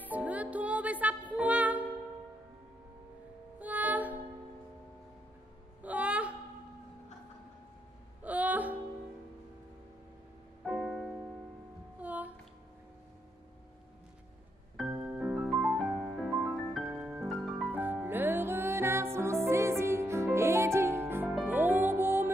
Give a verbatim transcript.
tombe sa proie. Ah. Oh. Oh. Oh. Le renard s'en saisit et dit